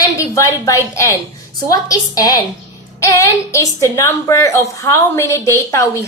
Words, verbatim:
n divided by n. So what is n? N is the number of how many data we